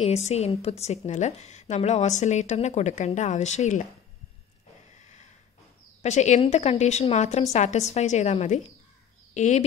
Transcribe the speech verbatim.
A C input signal നമ്മൾ ഓസിലേറ്ററിന് കൊടുക്കേണ്ട ആവശ്യമില്ല. പക്ഷേ എന്ത് കണ്ടീഷൻ മാത്രം സാറ്റിസ്ഫൈ ചെയ്താൽ മതി? എ